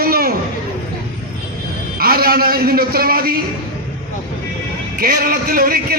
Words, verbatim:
ആരാണ് ഇതിന്റെ ഉത്തരവാദി? കേരളത്തിൽ ഒരിക്കലും